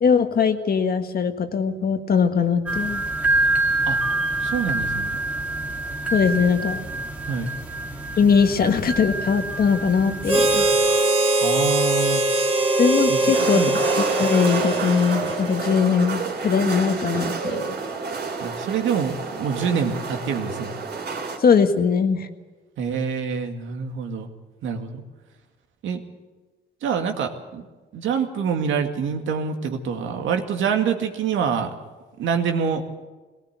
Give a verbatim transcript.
絵を描いていらっしゃる方が変わったのかなって。あ、そうなんですね。そうですね、なんか、はい。イメージ者の方が変わったのかなっていう。あそれも結構、去年とかに、なんかじゅうねんくらい前かなって。あ、それでももうじゅうねんも経ってるんですね。そうですね。ええ、なるほど。なるほど。え、じゃあなんか、ジャンプも見られて忍たまもってことは、割とジャンル的には何でも